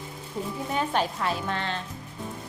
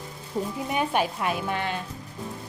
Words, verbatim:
ถุงที่แม่ใส่ไผ่มา